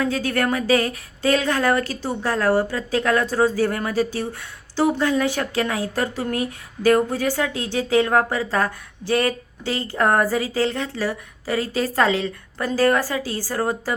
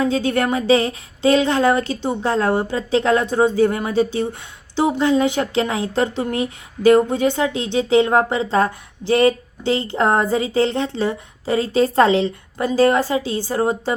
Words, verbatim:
म्हणजे दिव्यामध्ये तेल घालावं की तूप घालावं, प्रत्येकालाच रोज दिव्यामध्ये ती तूप घालणं शक्य नाही. तर तुम्ही देवपूजेसाठी जे तेल वापरता, जे ते जरी तेल घातलं तरी ते चालेल, पण देवासाठी सर्वोत्तम